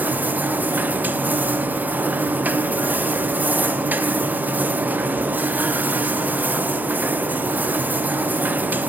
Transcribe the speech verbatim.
(no speech)